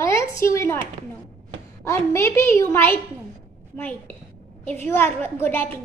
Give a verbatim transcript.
or else you will not know. Or maybe you might know. Might. If you are good at English.